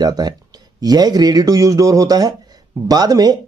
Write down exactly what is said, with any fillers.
जाता है। यह एक रेडी टू यूज डोर होता है। बाद में